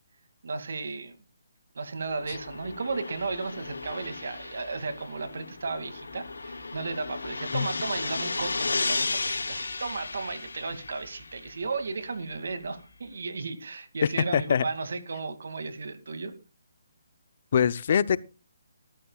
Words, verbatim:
no hace, no hace nada de eso, ¿no? Y como de que no, y luego se acercaba y le decía, o sea, como la prenda estaba viejita, no le daba, pero decía, toma, toma, y le daba un coco, ¿no? Le daba un zapatito así, toma, toma, y le pegaba en su cabecita, y así, oye, deja a mi bebé, ¿no? Y, y, y así era mi papá, no sé cómo, cómo haya sido el tuyo. Pues fíjate